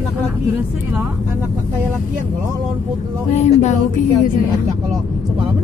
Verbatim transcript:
anak laki anak kayak lakian kalau lawan put lawan kita bau gitu ya kalau separuh